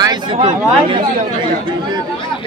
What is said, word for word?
Nice.